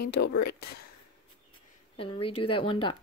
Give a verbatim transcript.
paint over it and redo that one dot.